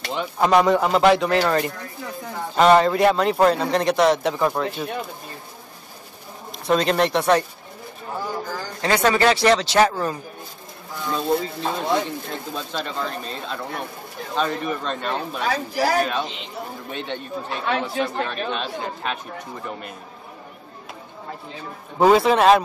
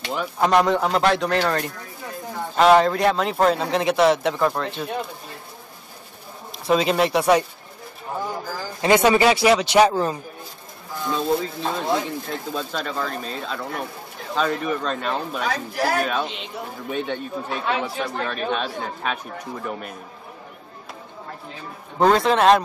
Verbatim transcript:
What? I'm I'm I'm gonna buy a domain already. Uh, I already have money for it, and I'm gonna get the debit card for it too, so we can make the site. And this time we can actually have a chat room. No, what we can do is we can take the website I've already made. I don't know how to do it right now, but I can figure it out. The way that you can take the website we already have and attach it to a domain. But we're still gonna add